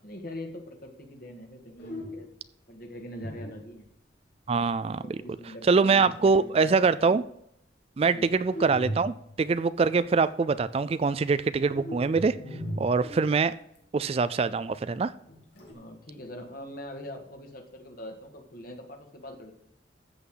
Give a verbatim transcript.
नहीं खैर, ये तो प्रकृति की देन है, फिर देखो क्या, हर जगह के नज़ारे अलग ही हैं। हाँ बिल्कुल, सुंदर चलो मैं सुंदर आपको जगह। ऐसा करता हूँ, मैं टिकट बुक करा लेता हूँ, टिकट बुक करके फिर आपको बताता हूँ कि कौन सी डेट के टिकट बुक हुए हैं मेरे, और फिर मैं उस हिसाब से आ जाऊँगा फिर, है ना। हाँ ठीक है सर, हाँ मैं अभी आपको अभी सर्च करके बता देता हूँ कब खुल रहे हैं कपाट, उसके बाद कर देते हैं।